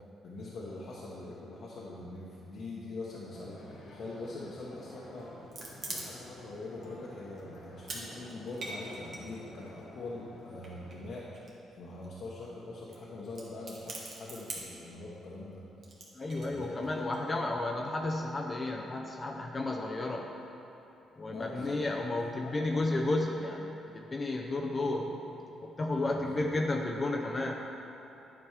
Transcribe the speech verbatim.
بالنسبه للي حصل اللي حصل دي دي راس المسله. خلي راس المسله اصلا قريبه من الركبه، هي بورد عليها كان اقوى بناء على مستوى الشرق الاوسط لحد ما ظهر بقى حاجه الكلام ده. ايوه ايوه كمان واحجام، او ناطحات السحاب ايه؟ ناطحات السحاب احجامها صغيره ومبنيه او بتبني جزء جزء، يعني بتبني دور دور وبتاخد وقت كبير جدا في البناء كمان.